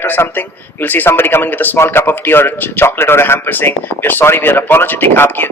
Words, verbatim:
or something, you'll see somebody coming with a small cup of tea or ch chocolate or a hamper saying, "We are sorry, we are apologetic. आपकी